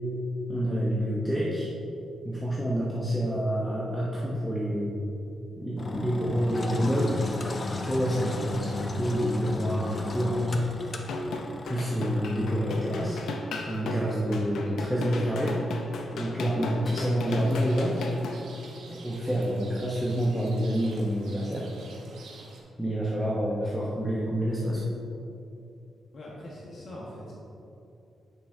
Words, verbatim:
On a la bibliothèque, donc franchement, on a pensé à à à tout pour les les les gros les gros meubles. Ouais, ouais, ça ça ça va être beau, des miroirs, des plantes, plus, heu, décorer la terrasse. On a une terrasse de treize mètres carrés, donc là, on a un petit salon en jardin déjà, offert, heu, gracieusement par des amis pour mon anniversaire. Mais il va falloir, heu, il va falloir combler combler l'espace, quoi. Ouais, après, c'est ça, en fait.